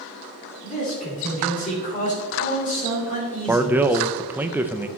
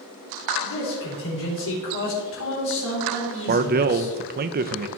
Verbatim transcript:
This contingency cost Paul some uneasiness. Bardell, the plaintiff in the